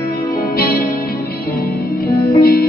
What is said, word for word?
(no speech)